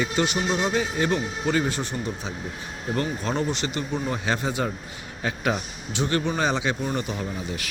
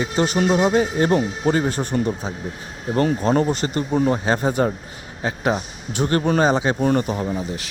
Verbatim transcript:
দেখতেও সুন্দর হবে এবং পরিবেশও সুন্দর থাকবে এবং ঘনবসতিপূর্ণ হ্যাফহ্যাজার্ড একটা ঝুঁকিপূর্ণ এলাকায় পরিণত হবে না দেশ।